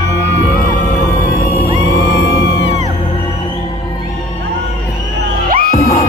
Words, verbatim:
(no speech)